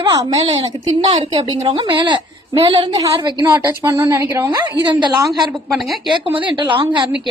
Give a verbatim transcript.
மேல எனக்கு தின்னா இருக்கு அப்படிங்கிறவங்க மேல மேல இருந்து ஹேர் வைக்கணும் அட்டாச் பண்ணணும்னு நினைக்கிறவங்க இது இந்த லாங் ஹேர் புக் பண்ணுங்க. கேட்கும் போது என்கிட்ட லாங் ஹேர்னு